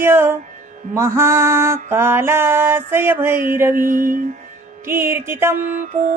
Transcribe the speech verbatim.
महाकालासय Bhairavi कीर्तितं